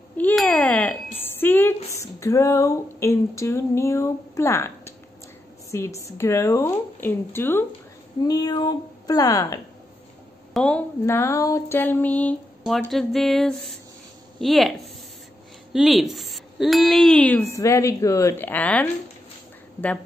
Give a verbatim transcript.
Yes, seeds grow into new plant. Seeds grow into new plant. Oh, now tell me, what is this? Yes, leaves. Leaves, very good. And the